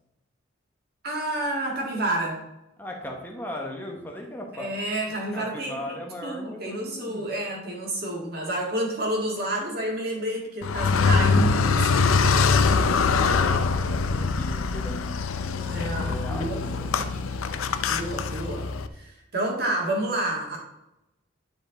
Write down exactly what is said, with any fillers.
Ah, capivara. Ah, capivara, viu? Eu falei que era fácil. É, capivara tem Capivara é a no maior sul, tem no motor do sul, mundo. é, tem no sul. Mas ah, quando tu falou dos lagos, aí eu me lembrei, porque por causa do Caribe, no sul. É, boa, boa. Então tá, vamos lá.